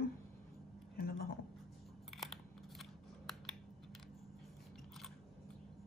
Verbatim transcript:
into the hole.